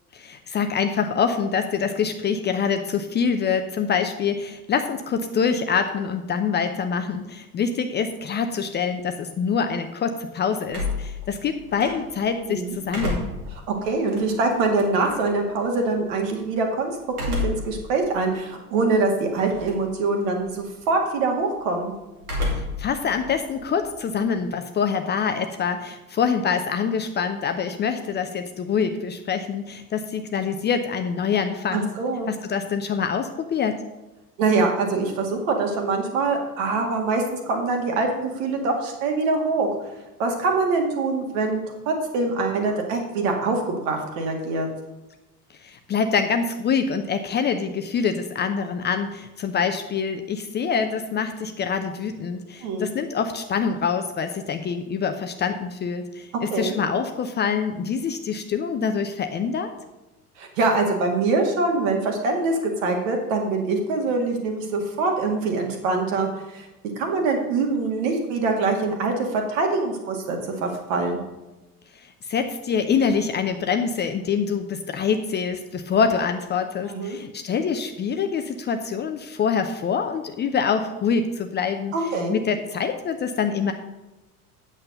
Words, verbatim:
Sag einfach offen, dass dir das Gespräch gerade zu viel wird. Zum Beispiel, lass uns kurz durchatmen und dann weitermachen. Wichtig ist klarzustellen, dass es nur eine kurze Pause ist. Das gibt beiden Zeit, sich zu sammeln. Okay, und wie steigt man denn nach so einer Pause dann eigentlich wieder konstruktiv ins Gespräch ein, ohne dass die alten Emotionen dann sofort wieder hochkommen? Fasse am besten kurz zusammen, was vorher war. Etwa, vorhin war es angespannt, aber ich möchte das jetzt ruhig besprechen. Das signalisiert einen Ach Neuanfang. Hast so. du das denn schon mal ausprobiert? Naja, also ich versuche das schon manchmal, aber meistens kommen dann die alten Gefühle doch schnell wieder hoch. Was kann man denn tun, wenn trotzdem einer direkt wieder aufgebracht reagiert? Bleib dann ganz ruhig und erkenne die Gefühle des anderen an. Zum Beispiel, ich sehe, das macht dich gerade wütend. Das Hm. nimmt oft Spannung raus, weil sich dein Gegenüber verstanden fühlt. Ist dir schon Okay. mal aufgefallen, wie sich die Stimmung dadurch verändert? Ja, also bei mir schon, wenn Verständnis gezeigt wird, dann bin ich persönlich nämlich sofort irgendwie entspannter. Wie kann man denn üben, nicht wieder gleich in alte Verteidigungsmuster zu verfallen? Setz dir innerlich eine Bremse, indem du bis drei zählst, bevor du antwortest. Mhm. Stell dir schwierige Situationen vorher vor und übe auch ruhig zu bleiben. Mit Okay. der Zeit wird es dann immer